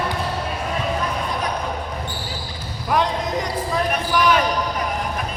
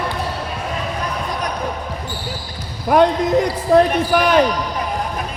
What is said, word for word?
five minutes thirty-five.